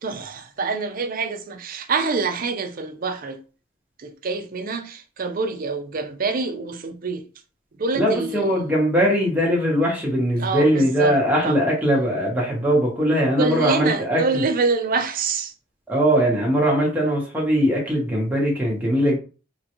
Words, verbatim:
تحفة. أنا بحب حاجة اسمها أحلى حاجة في البحر تتكيف منها كابوريا وجمبري وصبيط، دولت لا بس هو ال الجمبري ده ليفل وحش بالنسبة اه لي، بالظبط ده اه أحلى أكلة ب- بحبها وباكلها. يعني أنا مرة عملت كلنا دول أكل، ليفل الوحش. اه يعني مرة عملت أنا وأصحابي أكلة جمبري كانت جميلة